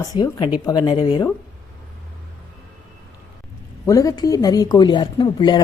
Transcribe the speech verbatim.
ஆசையும் கண்டிப்பாக நிறைவேறும். உலகத்திலேயே நிறைய கோவில் யாருக்குன்னு நம்ம பிள்ளையார